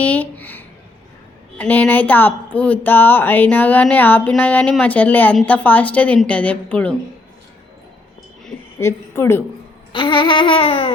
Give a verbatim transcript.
నేనైతే ఆపుతా అయినా కానీ ఆపినా కానీ మా చెల్లి అంత ఫాస్ట్గా తింటుంది ఎప్పుడు ఎప్పుడు